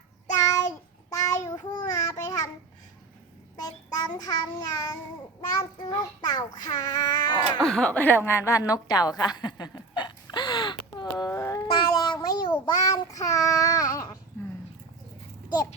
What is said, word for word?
ตาตาอยู่ทุ่งนาไปทำไปตามทำงานบ้านนกเต่าค่ะไปทำงานบ้านนกเต่าค่ะตาแดงไม่อยู่บ้านค่ะเก็บ